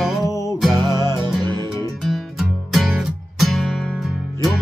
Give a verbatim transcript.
alright.